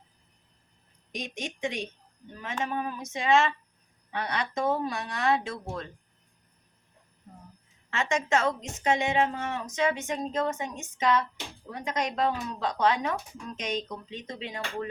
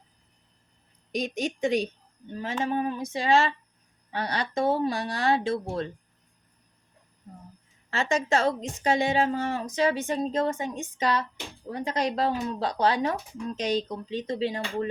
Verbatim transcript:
eight eight three. Mana mga mamuster ha? Ang atong mga double. Hatag taog eskalera mga mamuster. Bisang migawas ang iska. Umanta kay ibaw nga muba ko ano? Kay kompleto binang bulo.